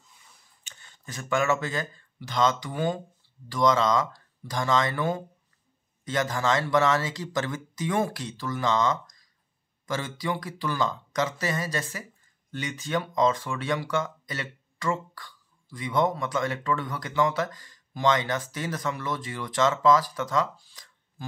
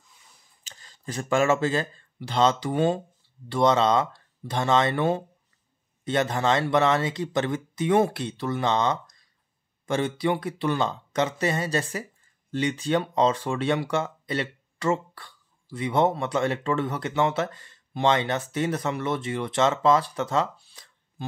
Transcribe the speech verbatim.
जैसे पहला टॉपिक है धातुओं द्वारा धनायनों या धनायन बनाने की प्रवृत्तियों की तुलना प्रवृत्तियों की तुलना करते हैं। जैसे लिथियम और सोडियम का इलेक्ट्रिक विभव मतलब इलेक्ट्रोड विभव कितना होता है माइनस तीन दशमलव जीरो चार पाँच तथा